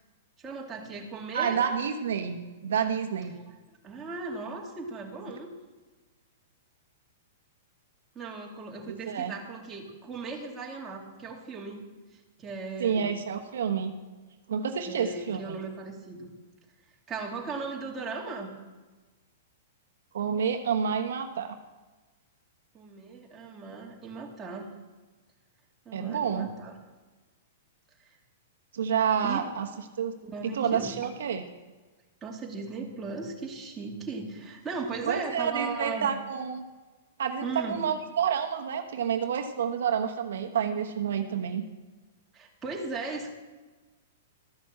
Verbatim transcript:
Deixa eu anotar aqui, é comer... Ah, da Disney, da Disney. Ah, nossa, então é bom. Não, eu, colo... eu fui pesquisar, é. coloquei Comer, Rezar e Amar, que é o filme. Que é... Sim, esse é o filme. Nunca assisti é, esse filme. Que o nome é parecido. Calma, qual que é o nome do dorama? Comer, Amar e Matar. Comer, Amar e Matar. Amar é bom. E matar. Tu já e... assistiu? E tu anda assistindo o quê? Nossa, Disney Plus, que chique. Não, pois, pois é. é tava... A Disney tá com... A Disney hum. tá com novos doramas, né? Antigamente não esses novos doramas também. Tá investindo aí também. Pois é, isso